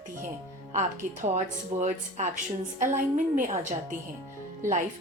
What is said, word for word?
हैं, आपके thoughts, words, actions alignment में आ जाते हैं, लाइफ